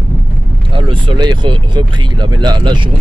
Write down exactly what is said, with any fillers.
Ah, le soleil re repris, là, mais la, la journée